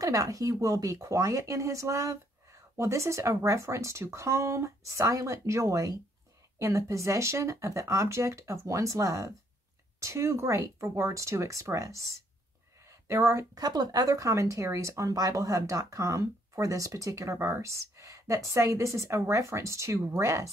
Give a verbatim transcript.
talking about he will be quiet in his love. Well, this is a reference to calm, silent joy in the possession of the object of one's love, too great for words to express. There are a couple of other commentaries on Bible Hub dot com for this particular verse that say this is a reference to rest